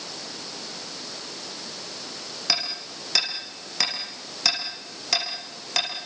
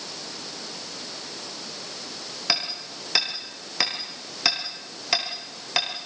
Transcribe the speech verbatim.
(no speech)